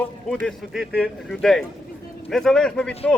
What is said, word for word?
буде судити людей. Незалежно від того,